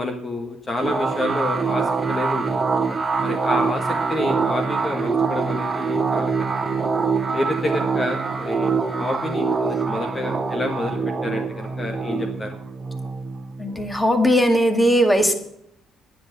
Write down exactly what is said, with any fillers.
మనకు చాలా విషయాల్లో ఆసక్తి అనేది ఉంటది. మరి ఆ ఆసక్తిని హాబీగా మలుచుకోవడం అనేది చాలా కష్టం. మీరైతే గనుక మరి హాబీని మొదట మొదటగా ఎలా మొదలుపెట్టారంటే గనక ఏం జెప్తారు? అంటే హాబీ అనేది వయసు